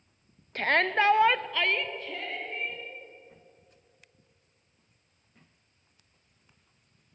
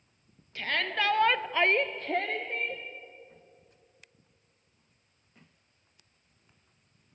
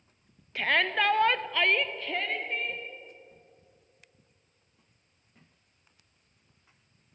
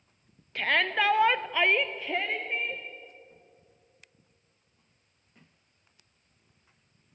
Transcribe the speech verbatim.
Ten dollars? Are you kidding me?